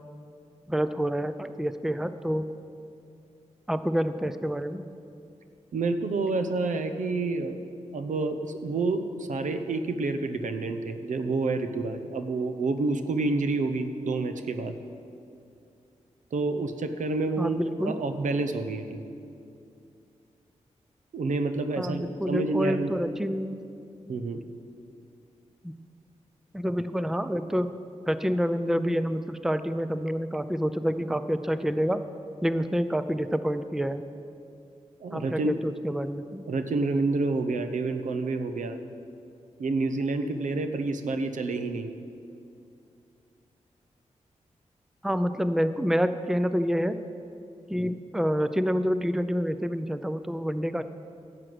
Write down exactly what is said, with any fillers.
गलत हो रहा है सी एस के के साथ, तो आपको क्या लगता है इसके बारे में? मेरे को तो ऐसा है कि अब वो सारे एक ही प्लेयर पे डिपेंडेंट थे, जब वो है ऋतुराज, अब वो वो भी उसको भी इंजरी होगी दो मैच के बाद, तो उस चक्कर में वो हाँ थोड़ा बिल्कुल। ऑफ बैलेंस हो गई है टीम। उन्हें मतलब हाँ ऐसा बिल्कुल, समझ एक नहीं और आ एक तो रहा। सचिन, हम्म हम्म। तो बिल्कुल हाँ, एक तो सचिन रविंद्र भी है ना, मतलब स्टार्टिंग में सब लोगों ने काफ़ी सोचा था कि काफ़ी अच्छा खेलेगा, लेकिन उसने काफ़ी डिसअपॉइंट किया है। आप क्या रचिन कहते हो उसके बारे में? रचिन रविंद्र हो गया, डेविड कॉनवे हो गया, ये न्यूजीलैंड के प्लेयर है पर इस बार ये चले ही नहीं। हाँ मतलब मेरे को मेरा कहना तो ये है कि अ, सचिन रविंद्र तो टी ट्वेंटी में वैसे भी नहीं चलता, वो तो वनडे का